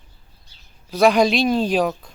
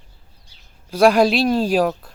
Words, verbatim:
Взагалі ніяк.